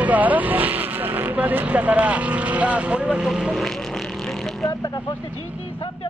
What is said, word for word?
争って車でしたから、さあこれはひょっとして接触があったか。そして ジーティーさんびゃく